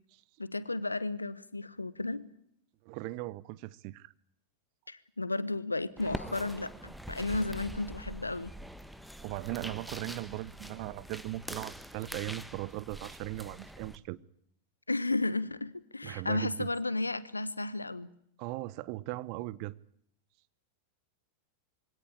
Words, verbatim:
بتاكل بقى رنجة وفسيخ وكده؟ باكل رنجة وما باكلش فسيخ. انا برضو بقيت مؤخرا بقى وبعدين انا باكل رنجة لدرجة ان انا انا بجد ممكن اقعد ثلاث ايام متفرج اتعشى رنجة، ما عنديش اي مشكلة. انا بحبها بحس جدا. برضو ان هي اكلها سهل قوي. اه س- وطعمه قوي بجد.